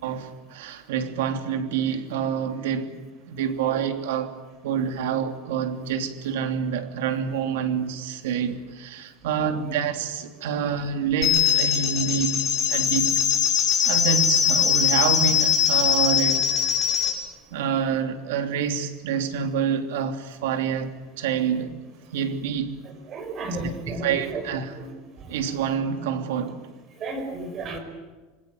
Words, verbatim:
of responsibility uh, the the boy uh, could have uh, just run run home and said, uh, "There's a leg in the attic." Uh, that would have been uh, re- uh, race reasonable uh, for a child. Yet be sanctified uh, is one comfort.